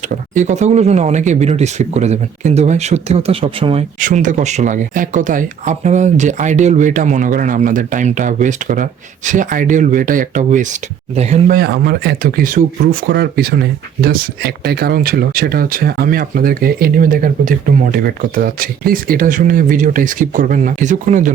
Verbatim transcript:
করা। এই কথাগুলো শুনে অনেকে ভিডিওটি স্কিপ করে দেবেন, কিন্তু ভাই সত্যি কথা সবসময় শুনতে কষ্ট লাগে। এক কথায় আপনারা যে আইডিয়াল ওয়েটা মনে করেন আপনাদের টাইমটা ওয়েস্ট করার, সে আইডিয়াল ওয়েটাই একটা ওয়েস্ট। দেখেন ভাই, আমার এত কিছু প্রুফ করার পিছনে জাস্ট একটাই কারণ ছিল, সেটা হচ্ছে আমি আপনাদেরকে এনিমে দেখার প্রতি একটু মোটিভেট করতে যাচ্ছি। প্লিজ এটা শুনে ভিডিওটা স্কিপ করবেন না, কিছুক্ষণের জন্য